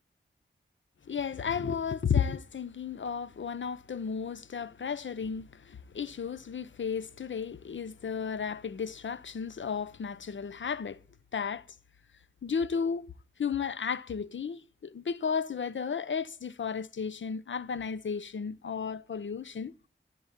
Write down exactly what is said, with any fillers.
Yes, I was just thinking of one of the most uh, pressuring issues we face today is the rapid destructions of natural habitats due to human activity, because whether it's deforestation, urbanization or pollution,